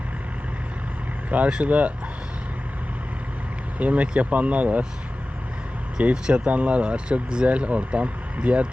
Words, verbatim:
Karşıda yemek yapanlar var. Keyif çatanlar var. Çok güzel ortam. Diğer